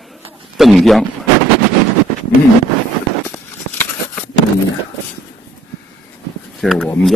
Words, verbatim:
邓江，嗯，嗯，这是我们家。